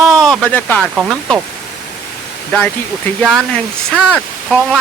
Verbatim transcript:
บรรยากาศของน้ำตกได้ที่อุทยานแห่งชาติคลอง